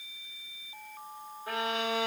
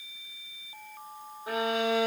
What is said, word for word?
(no speech)